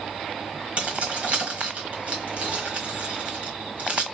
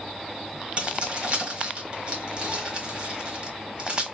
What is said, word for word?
(no speech)